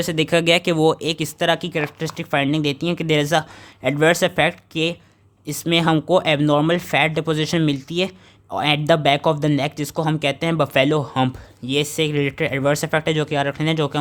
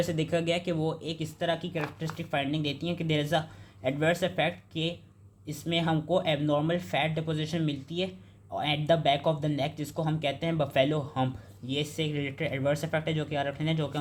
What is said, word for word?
से देखा गया कि वो एक इस तरह की कैरेक्टरिस्टिक फाइंडिंग देती हैं कि there is a adverse effect कि इसमें हमको एबनॉर्मल फैट डिपोजिशन मिलती है at the back of the neck, जिसको हम कहते हैं बफेलो हम्प। ये इससे रिलेटेड एडवर्स इफेक्ट है जो कि याद रखने हैं, जो कि